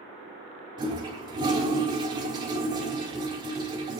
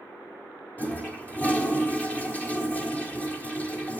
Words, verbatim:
(no speech)